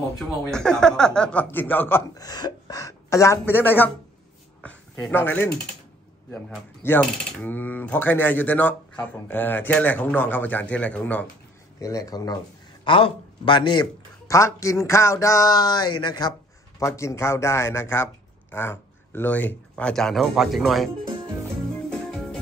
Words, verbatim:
หกชั่วโมงยังต่ำก่อนกินก่อนอาจารย์เป็นยังไงครับน้องไอรินเยี่ยมครับเยี่ยมเพราะใครเนี่ยอยู่แต่เนาะครับผมเออเที่ยแรกของน้องครับอาจารย์เที่ยแรกของน้องเที่ยแรกของน้องเอาบัดนี้พักกินข้าวได้นะครับพักกินข้าวได้นะครับอ้าวเลยอาจารย์เขาพักจังหน่อย